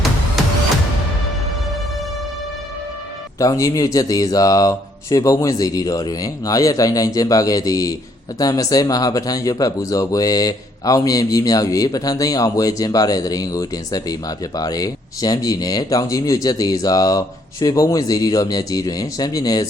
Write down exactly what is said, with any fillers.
တောင်ကြီးမြို့ကျက်သေးဆောင်ရွှေဘုံဝင်စီတီတော်တွင်ငါးရက်တိုင်းတိုင်းကျင်းပခဲ့သည့်အတန်မဆဲမဟာပဋ္ဌာန်းရွတ်ဖတ်ပူဇော်ပွဲအောင်မြင်ပြီးမြောက်၍ပဋ္ဌာန်းသိမ်းအောင်ပွဲကျင်းပတဲ့သတင်းကိုတင်ဆက်ပေးမှာဖြစ်ပါတယ်။ရှမ်းပြည်နယ်တောင်ကြီးမြို့ကျက်သေးဆောင်ရွှေဘုံဝင်စီတီတော်မြတ်ကြီးတွင်ရှမ်းပြည်နယ်